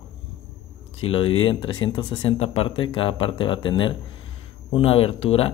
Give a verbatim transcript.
Si lo divide en trescientas sesenta partes, cada parte va a tener una abertura